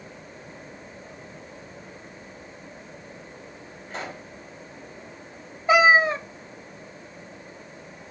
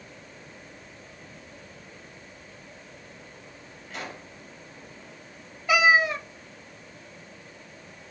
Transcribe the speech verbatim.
(no speech)